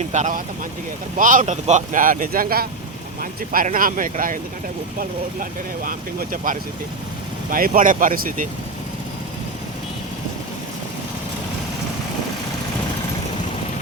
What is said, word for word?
తర్వాత మంచిగా చేస్తారు, బాగుంటుంది. బా నిజంగా మంచి పరిణామం ఇక్కడ. ఎందుకంటే ఉప్పల్ రోడ్లు అంటేనే వామిటింగ్ వచ్చే పరిస్థితి, భయపడే పరిస్థితి.